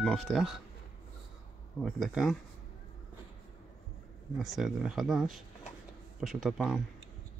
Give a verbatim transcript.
במפתח. רק דקה. נעשה את זה מחדש. פשוט הפעם